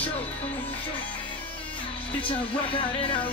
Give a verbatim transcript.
Bitch, I rock out and I